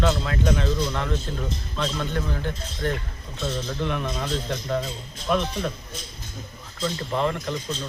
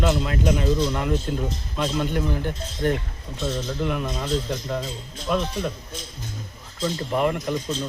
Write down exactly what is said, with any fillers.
మా ఇంట్లో నా ఎవరు నాన్ వెజ్ తింటారు, మాకు మంత్లీ ఏమంటే అదే లడ్డూలు నాన్ వెజ్ తింటా అని వాళ్ళు వస్తుంటారు. అటువంటి భావన కలుపుకుంటున్నారు.